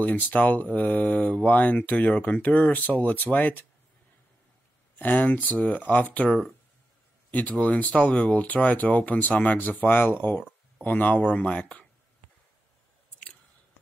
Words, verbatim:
install uh, Wine to your computer, so let's wait. And uh, after it will install, we will try to open some exe file or on our Mac.